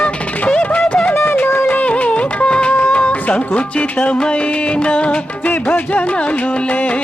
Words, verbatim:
సంకుచితమైన విభజనలు లే